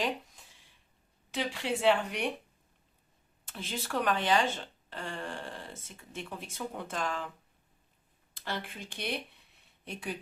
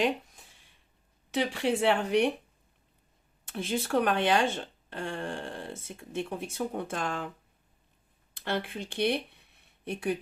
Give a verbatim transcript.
te préserver jusqu'au mariage. Euh, c'est des convictions qu'on t'a inculquées et que